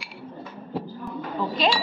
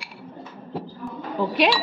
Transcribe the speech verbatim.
Okay.